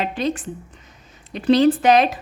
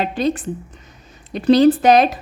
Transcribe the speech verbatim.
matrix. It means that